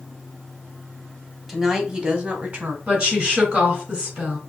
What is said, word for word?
Tonight he does not return. But she shook off the spell.